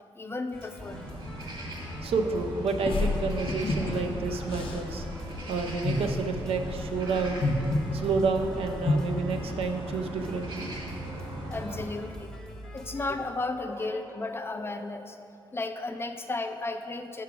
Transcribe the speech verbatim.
even with the food. So true, but I think conversation like this matters. Uh, they make us reflect, slow down, slow down, and uh, maybe next time choose differently. Absolutely. It's not about a guilt but a awareness. Like uh, next time I crave chips,